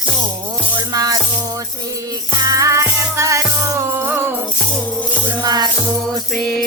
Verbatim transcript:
ફૂલ મારો સ્વીકાર કરો, ફૂલ મારો સ્વીકાર